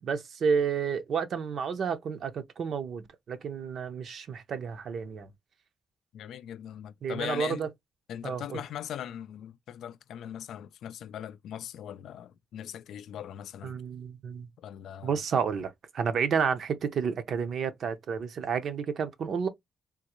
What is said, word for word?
بس آه، وقت ما عاوزها هكون هتكون موجودة، لكن آه، مش محتاجها حاليا يعني. جميل جدا. طب لأن أنا يعني انت برضك. انت اه قول. بتطمح مثلا تفضل تكمل مثلا في نفس البلد مصر، ولا نفسك تعيش بره مثلا، مم. ولا؟ بص هقول لك، أنا بعيدا عن حتة الأكاديمية بتاعت تدريس الأعاجم دي، كده كده بتكون أونلاين.